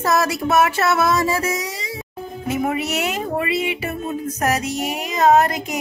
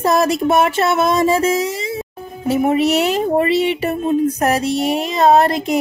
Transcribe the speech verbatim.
சாதிக்கு பாட்சாவானது. மொழியே ஒழியிட்டும் உன் சதியே ஆறு கே